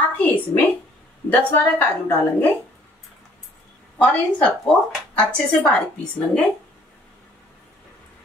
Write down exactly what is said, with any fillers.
साथ ही इसमें दस बारह काजू डालेंगे और इन सबको अच्छे से बारीक पीस लेंगे।